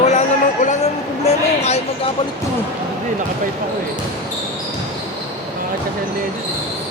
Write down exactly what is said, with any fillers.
Wala namang, wala namang problema yun. Kahit magkapalit yun. Hindi, nakapay pa ko eh. Nakakasya legit eh.